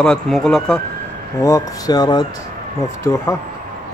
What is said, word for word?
سيارات مغلقة، مواقف سيارات مفتوحة.